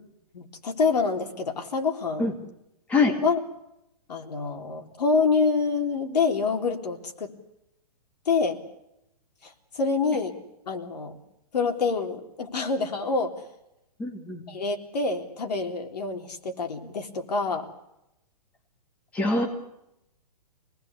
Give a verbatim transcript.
例えばなんですけど、朝ごはんうん。はい。は、あの、豆乳でヨーグルトを作って、それに、あの、プロテインパウダーをうんうん。入れて食べるようにしてたりですとか、よ